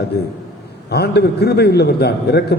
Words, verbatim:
அது ஆண்டவர் கிருபை உள்ளவர் தான், இரக்கம்